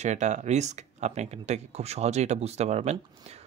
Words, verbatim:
সেটা রিস্ক, আপনি এখান থেকে খুব সহজেই এটা বুঝতে পারবেন।